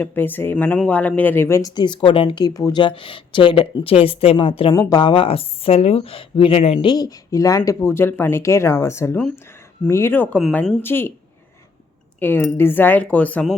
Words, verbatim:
చెప్పేసి మనము వాళ్ళ మీద రివెంజ్ తీసుకోవడానికి పూజ చేయడం చేస్తే మాత్రము బావ అస్సలు వినడండి. ఇలాంటి పూజలు పనికే రావు. అసలు మీరు ఒక మంచి డిజైర్ కోసము